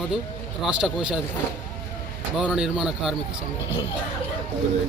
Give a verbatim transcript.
రాష్ట్ర కోశాధికారి భవన నిర్మాణ కార్మిక సంఘం.